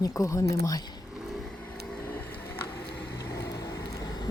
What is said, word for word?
Нікого немає.